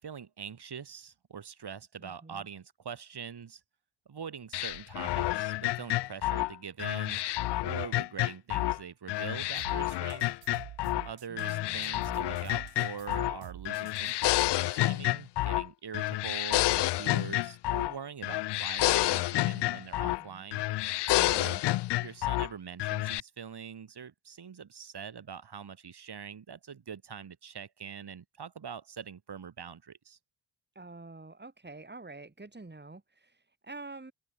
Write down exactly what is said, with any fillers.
feeling anxious or stressed about Mhm. audience questions, avoiding certain topics, been feeling pressured to give in, or regretting things they've revealed after a stream. Others, things to look out for are losing interest in streaming, getting irritable with viewers, or worrying about privacy even when they're offline. So, if your son ever mentions these feelings or seems upset about how much he's sharing, that's a good time to check in and talk about setting firmer boundaries. Oh, okay. All right. Good to know. Um,